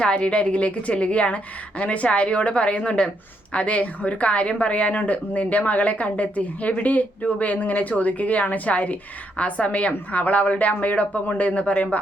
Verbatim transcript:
ചാരിയുടെ അരികിലേക്ക് ചെല്ലുകയാണ്. അങ്ങനെ ചാരിയോട് പറയുന്നുണ്ട്, അതെ ഒരു കാര്യം പറയാനുണ്ട്, നിന്റെ മകളെ കണ്ടെത്തി. എവിടെ രൂപ എന്നിങ്ങനെ ചോദിക്കുകയാണ് ചാരി. ആ സമയം അവൾ അവളുടെ അമ്മയുടെ ഒപ്പം ഉണ്ട് എന്ന് പറയുമ്പോൾ